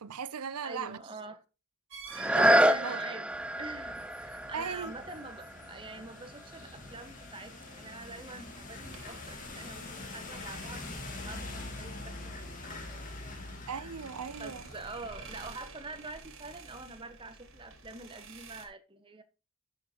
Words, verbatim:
فباحس إن أنا لأ أيوه مش آه. فهمت الموضوع. أنا أيوه. عامةً ما ب يعني ما باشوفش الأفلام بتاعتهم، يعني أنا دايمًا بارمي الضغط أبعد عن بعض أيوه، أيوه. بس آه، لأ وحاسة إن أنا دلوقتي فعلًا آه، أنا بارجع أشوف الأفلام القديمة اللي هي